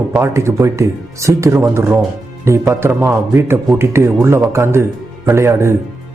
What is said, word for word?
பார்ட்டிக்கு போயிட்டு சீக்கிரம் வந்துடுறோம், நீ பத்திரமா வீட்டை பூட்டிட்டு உள்ள உக்காந்து விளையாடு